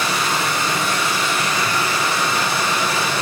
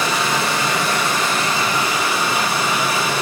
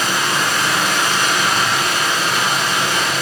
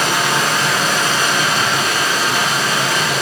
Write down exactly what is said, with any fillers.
(no speech)